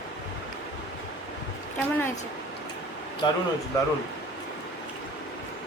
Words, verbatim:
কেমন হয়েছে? দারুণ হয়েছে, দারুণ।